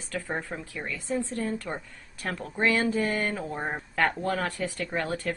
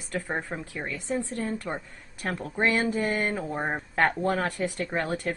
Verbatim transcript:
Christopher from Curious Incident, or Temple Grandin, or that one autistic relative